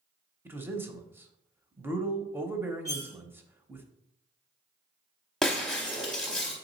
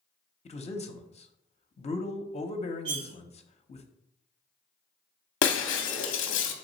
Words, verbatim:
It was insolence, brutal, overbearing insolence with